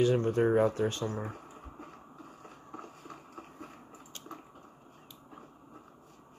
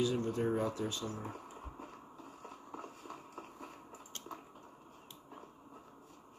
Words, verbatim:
But they're out there somewhere.